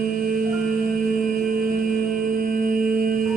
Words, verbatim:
(no speech)